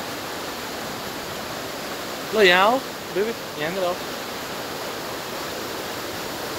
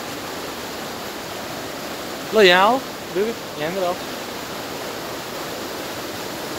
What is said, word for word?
Loyaal, druk, die hand erop.